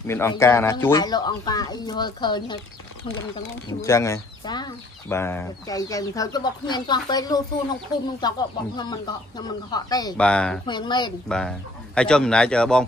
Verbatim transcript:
miền Onca nè chuối chăng này bà chạy chạy thôi cái bọc miền toàn tới lưu thu nông khum nông trọc bọc mình có mình họ đây bà miền mền bà hay cho mình lại chờ bông